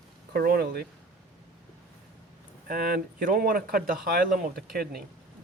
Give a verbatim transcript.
coronally, and you don't want to cut the hilum of the kidney.